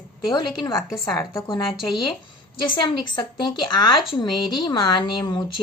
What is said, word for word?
सकते हो, लेकिन वाक्य सार्थक होना चाहिए। जैसे हम लिख सकते हैं कि आज मेरी माँ ने मुझे